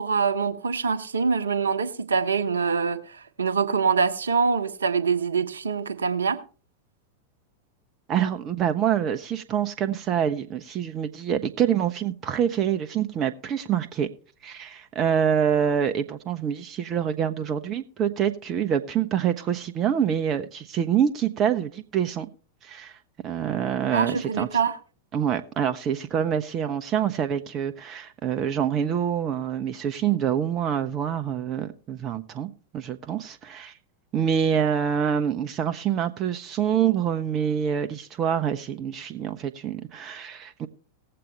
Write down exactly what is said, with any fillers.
Pour euh, mon prochain film, je me demandais si tu avais une, euh, une recommandation ou si tu avais des idées de films que tu aimes bien. Alors, bah moi, euh, si je pense comme ça, allez, euh, si je me dis, allez, quel est mon film préféré, le film qui m'a le plus marqué, euh, et pourtant je me dis, si je le regarde aujourd'hui, peut-être qu'il va plus me paraître aussi bien, mais euh, tu sais, Nikita de Luc Besson. Ah, Euh, je c'est connais un, fi- pas. ouais, alors c'est c'est quand même assez ancien, c'est avec euh, euh, Jean Reno, euh, mais ce film doit au moins avoir euh, vingt ans, je pense. Mais euh, c'est un film un peu sombre, mais euh, l'histoire, euh, c'est une fille, en fait, une,